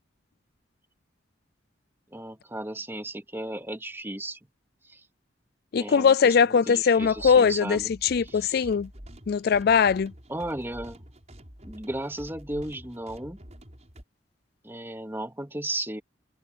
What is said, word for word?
Ah, cara, assim, esse aqui é, é difícil. E com É uma você já pergunta aconteceu uma difícil, assim, coisa sabe? desse tipo, assim, no trabalho? Olha, graças a Deus não, é, não aconteceu.